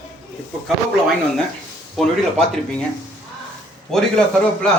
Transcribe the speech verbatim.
இப்போ கருவேப்பிலை வாங்கி வந்தேன், போன வீடியோவில் பார்த்துருப்பீங்க. ஒரு கிலோ கருவேப்பிலை